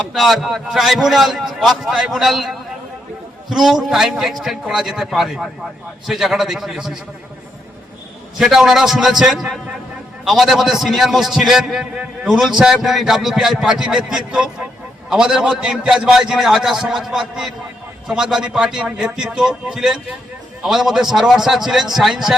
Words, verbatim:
আপনার ট্রাইব্যুনাল ওয়াকফ tribunal through টাইমকে extend করা যেতে পারে, সেই জায়গাটা দেখিয়ে এসেছি। সেটা ওনারা শুনেছেন। আমাদের মধ্যে সিনিয়র মোস্ট ছিলেন নুরুল সাহেব, যিনি ডাব্লিউপিআই পার্টির নেতৃত্ব। আমাদের মধ্যে ইমতিয়াজ ভাই, যিনি আজাদ সমাজবাদী সমাজবাদী পার্টির নেতৃত্ব ছিলেন। আমাদের মধ্যে সারোয়ার স্যার ছিলেন, সাইন